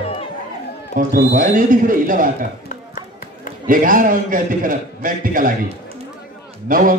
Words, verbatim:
control भएन यतिखेर हिलो भएको एघार अङ्क यतिखेर व्यक्तिका लागि नौ